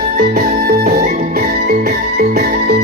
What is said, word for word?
(no speech)